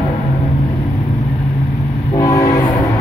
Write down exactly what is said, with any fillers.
(no speech)